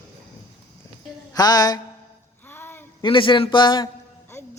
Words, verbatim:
Hi, ನಿನ್ನ ಹೆಸರೇನಪ್ಪ?